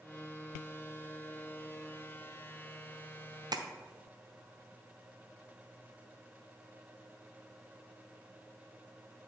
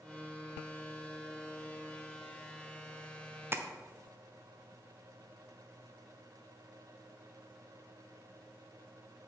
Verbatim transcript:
(no speech)